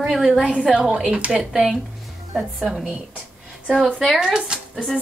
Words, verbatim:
I really like the whole eight bit thing. That's so neat. So if there's, this is